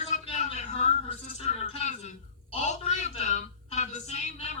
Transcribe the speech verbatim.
family, her, her sister, and her cousin, all three of them have the same memory